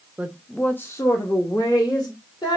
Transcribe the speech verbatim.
But what sort of a way is that